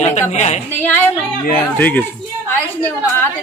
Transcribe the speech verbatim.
नहीं आए ठीक है।